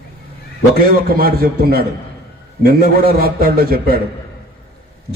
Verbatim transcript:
ఒకే ఒక్క మాట చెప్తున్నాడు, నిన్న కూడా రాప్తాడులో చెప్పాడు,